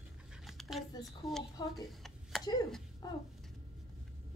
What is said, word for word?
has this cool pocket too. Oh,